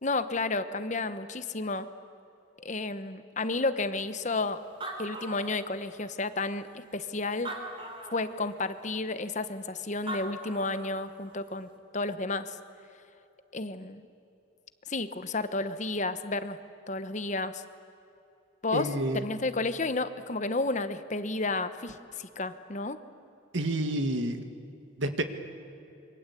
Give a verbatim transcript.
No, claro, cambia muchísimo. Em, a mí lo que me hizo que el último año de colegio sea tan especial fue compartir esa sensación de último año junto con todos los demás. Em, sí, cursar todos los días, vernos todos los días. Vos Eh, terminaste el colegio y no, es como que no hubo una despedida física, ¿no? y despe-